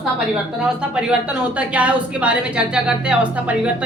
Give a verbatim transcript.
अवस्था परिवर्तन अवस्था परिवर्तन होता क्या है उसके बारे में चर्चा करते हैं। अवस्था परिवर्तन